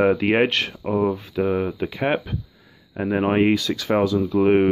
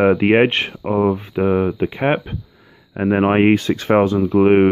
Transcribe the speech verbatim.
uh, the edge of the, the cap, and then I E six thousand glue